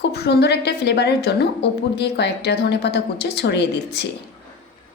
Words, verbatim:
খুব সুন্দর একটা ফ্লেভারের জন্য উপর দিয়ে কয়েকটা ধনেপাতা কুচি ছড়িয়ে দিচ্ছি।